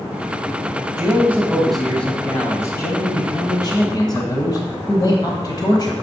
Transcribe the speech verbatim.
During the Focus years of Galleys generally become the champions of those whom they ought to torture.